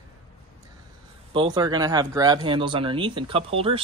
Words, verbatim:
Both are going to have grab handles underneath and cup holders.